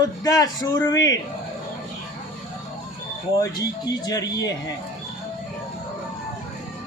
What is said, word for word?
योद्धा शूरवीर फौजी की जरिए हैं।